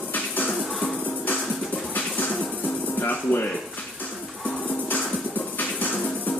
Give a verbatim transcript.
Halfway.